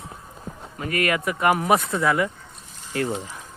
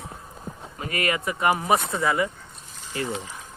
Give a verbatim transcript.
म्हणजे याचं काम मस्त झालं. हे बघा